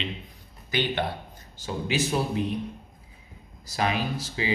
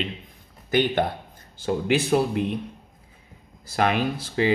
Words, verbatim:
theta. So this will be sine squared